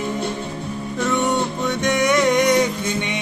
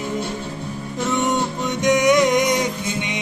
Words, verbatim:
रूप देखने